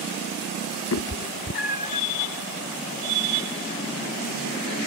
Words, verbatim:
(no speech)